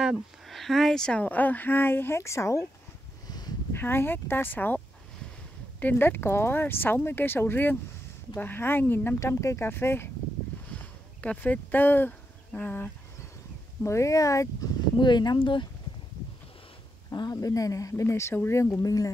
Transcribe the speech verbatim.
hai sào ơ hai héc sáu hai hecta sáu. Trên đất có sáu mươi cây sầu riêng và hai nghìn năm trăm cây cà phê. Cà phê tơ à, mới à, mười năm thôi. Đó, bên này này, bên này sầu riêng của mình là